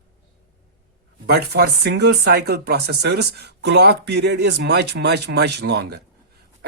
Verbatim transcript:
But for single cycle processors, clock period is much, much, much longer.